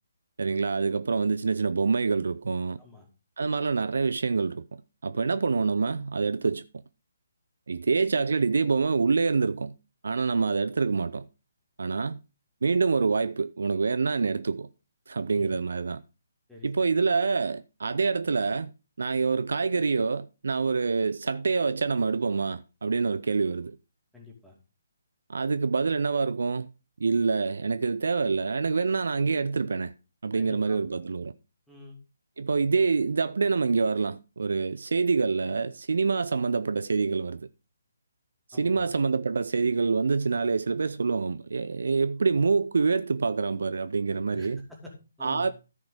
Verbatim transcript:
சரிங்களா? அதுக்கப்புறம் வந்து சின்ன சின்ன பொம்மைகள் இருக்கும். ஆமா. அது மாரிலாம் நெறைய விஷயங்கள் இருக்கும். அப்ப என்ன பண்ணுவோம் நம்ம? அத எடுத்து வச்சுப்போம். இதே சாக்லேட், இதே பொம்மை உள்ளயே இருந்திருக்கும். ஆனா, நம்ம அத எடுத்திருக்க மாட்டோம். ஆனா, மீண்டும் ஒரு வாய்ப்பு. "உனக்கு வேணும்னா என்ன எடுத்துக்கோ." அப்படிங்கிற ம். மாரி தான். சரி, இப்போ சரி. இதுல அதே இடத்துல நான் ஒரு காய்கறியோ, நான் ஒரு சட்டையோ வச்சா நம்ம எடுப்போமா? அப்படின்னு ஒரு கேள்வி வருது. கண்டிப்பா. அதுக்கு பதில் என்னவா இருக்கும்? "இல்ல, எனக்கு இது தேவையில்ல. எனக்கு வேணும்னா நான் அங்கேயே எடுத்திருப்பேனே." அப்படிங்கிற கண்டிப்பா. மாரி ஒரு ஆமா. பதில் வரும். ம். இப்போ இதே இது அப்படியே நம்ம இங்க வரலாம். ஒரு செய்திகள்ல சினிமா சம்பந்தப்பட்ட செய்திகள் வருது. சினிமா ஆமா. சம்பந்தப்பட்ட செய்திகள் வந்துச்சுனாலே சில பேர் சொல்லுவாங்க. "எ எப்படி மூக்கு வேர்த்து பார்க்குறான் பாரு" அப்படிங்கிற மாரி. ம். ஆர்